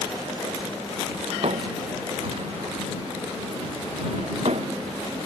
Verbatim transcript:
(no speech)